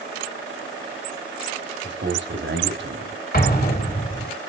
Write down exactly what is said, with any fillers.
Of course, it was Anglican.